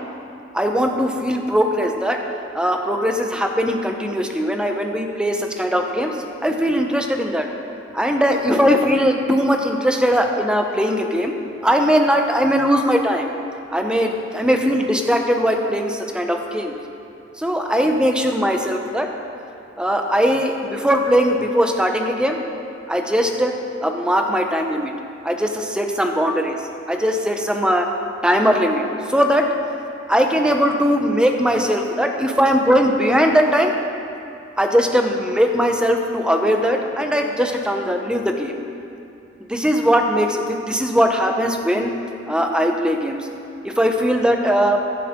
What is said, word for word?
I want to feel progress, that uh, progress is happening continuously. When I when we play such kind of games, I feel interested in that. And uh, if I feel too much interested in uh, playing a game, I may not, I may lose my time. I may, I may feel distracted while playing such kind of games. So I make sure myself that uh, I, before playing, before starting a game, I just uh, mark my time limit. I just uh, set some boundaries. I just set some uh, timer limit, so that I can able to make myself that if I am going behind that time, I just uh, make myself to aware that, and I just turn the, leave the game. This is what makes, this is what happens when uh, I play games. If I feel that uh,